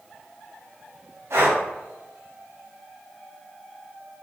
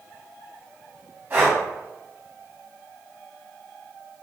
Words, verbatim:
(no speech)